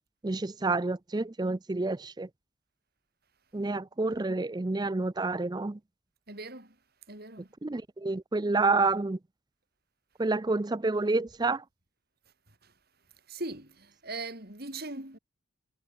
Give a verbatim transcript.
necessario, altrimenti non si riesce né a correre e né a nuotare, no? È vero, è vero. E quindi quella, quella consapevolezza. Sì, eh, dice,